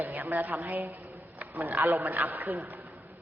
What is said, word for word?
อย่างเงี้ยมันจะทำให้มันอารมณ์มันอัพขึ้น